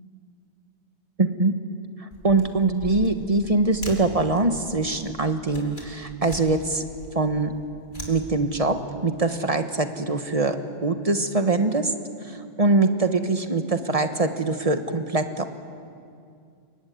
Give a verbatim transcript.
Mhm. Und und wie wie findest du da Balance zwischen all dem? Also, jetzt von mit dem Job, mit der Freizeit, die du für Gutes verwendest und mit der wirklich mit der Freizeit, die du für kompletter